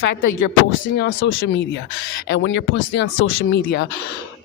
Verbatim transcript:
fact that you're posting on social media. And when you're posting on social media,